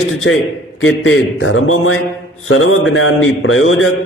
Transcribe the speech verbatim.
છે કે તે ધર્મમય, સર્વ જ્ઞાનની પ્રયોજક